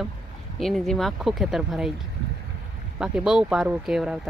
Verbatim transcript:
Any जी में आखू खेतर भराई गयुं। बाकी बहु पारवो केवरावता।